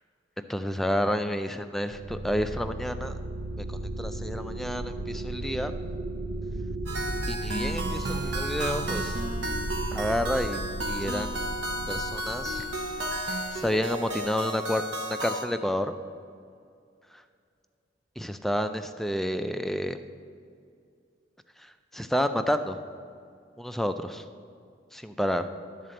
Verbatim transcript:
Entonces agarran y me dicen, "Ahí está tu- ahí está la mañana, me conecto a las seis de la mañana, empiezo el día y ni bien empiezo el primer video, pues agarra y, y eran personas, se habían amotinado en una, cuar- una cárcel de Ecuador y se estaban, este, se estaban matando unos a otros sin parar.